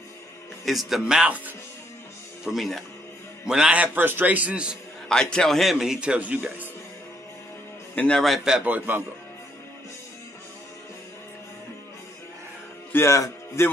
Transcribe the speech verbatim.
is the mouth for me now. When I have frustrations, I tell him and he tells you guys. Isn't that right, Fat Boy Funko? Yeah. Then